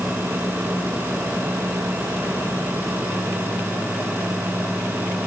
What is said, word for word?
(no speech)